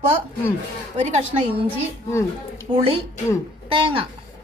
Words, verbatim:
ഉപ്പ്, ഒരു കഷ്ണം ഇഞ്ചി, പുളി, തേങ്ങ.